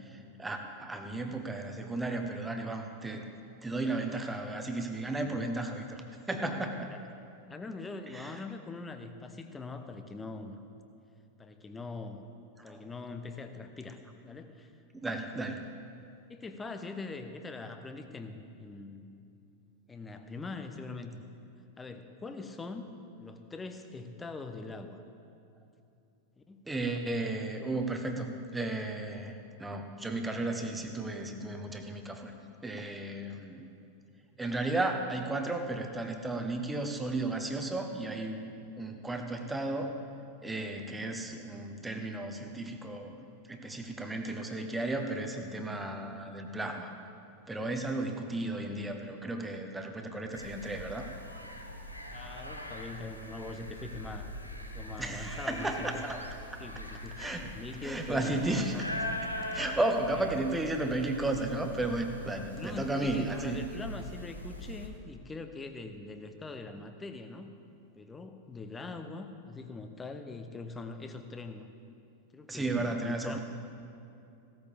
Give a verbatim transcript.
A, a mi época de la secundaria, pero dale, vamos, te, te doy la ventaja, así que si me ganas es por ventaja, Víctor. A ver, yo vamos a hablar con una despacito nomás para que no, para que no, para que no empiece a transpirar, ¿vale? Dale, dale. Este es fácil, este, este lo aprendiste en, en, en la primaria seguramente. A ver, ¿cuáles son los tres estados del agua? Eh, eh, uh, perfecto. Eh, no, yo en mi carrera sí, sí, tuve, sí tuve mucha química afuera. Eh, en realidad hay cuatro, pero está el estado líquido, sólido, gaseoso, y hay un cuarto estado eh, que es un término científico específicamente, no sé de qué área, pero es el tema del plasma. Pero es algo discutido hoy en día, pero creo que la respuesta correcta serían tres, ¿verdad? Claro, está bien, está bien. No, vos te fuiste más, más avanzado. Más científico. Ojo, capaz que te estoy diciendo cualquier cosa, ¿no? Pero bueno, vale, no, me toca a mí. Así. El plasma sí lo escuché y creo que es del, del estado de la materia, ¿no? Pero del agua, así como tal, y creo que son esos tres, ¿no? Creo que sí, es verdad, tenés razón.